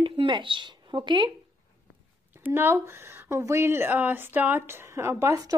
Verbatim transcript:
mesh. Okay, now we'll uh, start a bust